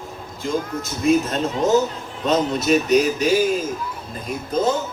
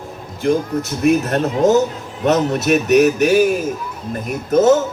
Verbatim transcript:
जो कुछ भी धन हो वह मुझे दे दे, नहीं तो